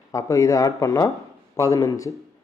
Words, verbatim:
அப்போ இதை ஆட் பண்ணால் பதினஞ்சு.